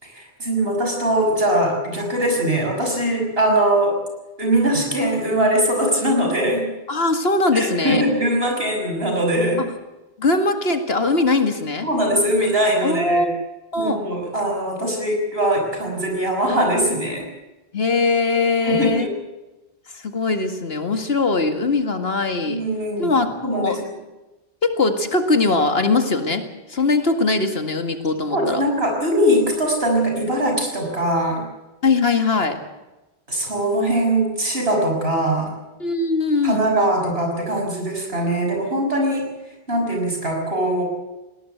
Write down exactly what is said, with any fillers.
全然私と、じゃあ逆ですね。私、あの、海なし県生まれ育ちなので、ああ、そうなんですね。群馬県なので、あ、群馬県って、あ、海ないんですね。そうなんです。海ないのおで、ー。もう、あの、私は完全に山派ですね。へえ、すごいですね。面白い。海がなうい。でも、ん、そうあの、なんです。結構近くにはありますよね。そんなに遠くないですよね。海行こうと思ったら。なんか、海行くとしたら、なんか、茨城とか、はいはいはい。その辺、千葉とか、う神奈ん。川とかって感じですかね。でも本当に、なんていうんですか、こう、